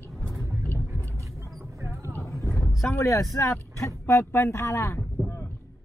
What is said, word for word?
上不了，是啊，他奔奔他了。